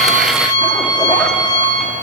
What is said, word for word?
(no speech)